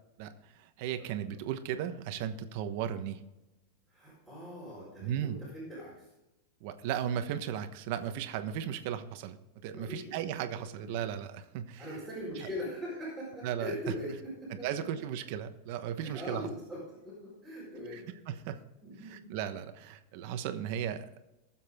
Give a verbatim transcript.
لأ، هي كانت بتقول كده عشان تطوّرني. آه، ده لكن أنت إمم. فهمت العكس. و لأ، هو ما فهمتش العكس، لأ ما فيش ح ما فيش مشكلة حصلت، ما ت ما ما فيش فيش. أي حاجة حصلت، لا، لا، لأ. أنا مستني المشكلة. لا، لا، تمام. أنت عايز يكون في مشكلة، لأ ما فيش آه، مشكلة حصلت. بالضبط. تمام. إمم. لا، لا، لأ، اللي حصل إن هي